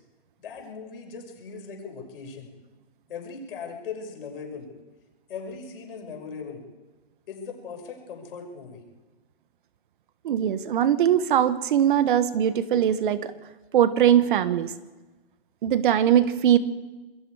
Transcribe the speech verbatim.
That movie just feels like a vacation. Every character is lovable, every scene is memorable. It's the perfect comfort movie. Yes, one thing South cinema does beautiful is like portraying families. The dynamic feel